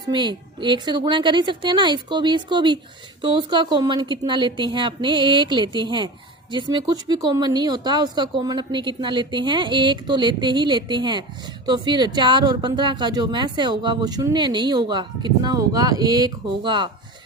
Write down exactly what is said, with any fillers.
इसमें एक से तो गुणा कर ही सकते हैं ना, इसको भी इसको भी, तो उसका कॉमन कितना लेते हैं अपने, एक लेते हैं। जिसमें कुछ भी कॉमन नहीं होता उसका कॉमन अपने कितना लेते हैं, एक तो लेते ही लेते हैं। तो फिर चार और पंद्रह का जो मैच है होगा वो शून्य नहीं होगा, कितना होगा, एक होगा।